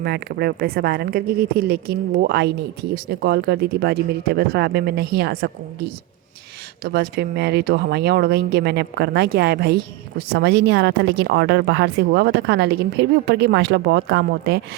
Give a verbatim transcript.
Mat कपड़े वपड़े सब iron करके गई थी, लेकिन वो आई नहीं थी। उसने कॉल कर दी थी, बाजी मेरी तबीयत ख़राब है, मैं नहीं आ सकूँगी। तो बस फिर मेरी तो हवाइयाँ उड़ गई कि मैंने अब करना क्या है भाई, कुछ समझ ही नहीं आ रहा था। लेकिन ऑर्डर बाहर से हुआ हुआ था खाना, लेकिन फिर भी ऊपर के माशाल्लाह बहुत काम होते हैं।